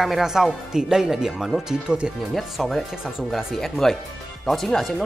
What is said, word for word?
Camera sau thì đây là điểm mà Note chín thua thiệt nhiều nhất so với lại chiếc Samsung Galaxy S mười. Đó chính là trên Note